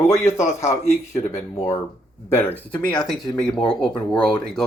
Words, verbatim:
What are your thoughts how it should have been more better? To me, I think it should make it more open world and go